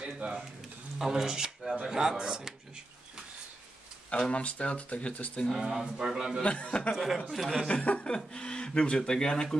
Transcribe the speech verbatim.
A możesz grać sobie wziąć. Ale mam stealth, takže to stejně. Byl tak já na